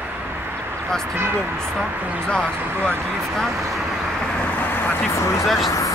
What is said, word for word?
از تیمور و بوستان پانزده هزار دلار گرفتن. حتی فایزش